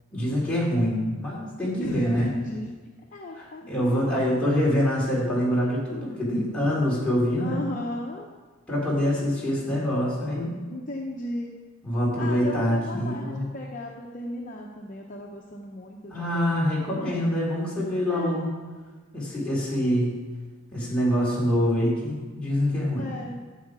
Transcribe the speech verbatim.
Dizem que é ruim, mas tem que ver, né? Eu vou, aí eu tô revendo a série pra lembrar de tudo, porque tem anos que eu vi, né? Uhum. Pra poder assistir esse negócio. Aí entendi. Vou aproveitar aqui. De pegar pra terminar também. Eu tava gostando muito. De... Ah, recomendo. É bom que você vê lá o, esse, esse, esse negócio novo aí que dizem que é ruim. É.